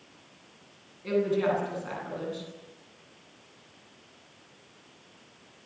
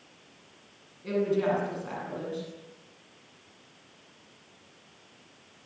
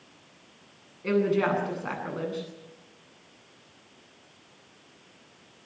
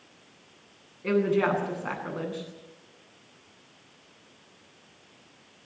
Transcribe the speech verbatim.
It was a joust of sacrilege.